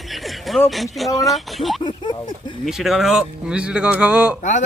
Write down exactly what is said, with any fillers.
মিষ্টি খাবো না, মিষ্টিটা খাবো, মিষ্টিটা খাবো।